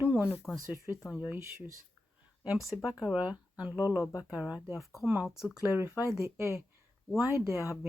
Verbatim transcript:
don't want to concentrate on your issues. M C Baccarat and Lolo Baccarat, they have come out to clarify the air why there have been